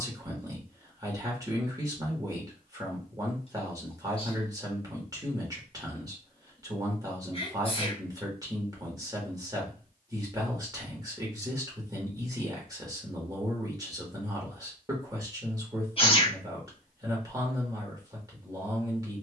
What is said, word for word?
Consequently, I'd have to increase my weight from one thousand five hundred seven point two metric tons to one thousand five hundred thirteen point seven seven. These ballast tanks exist within easy access in the lower reaches of the Nautilus. There were questions worth thinking about, and upon them I reflected long and deep.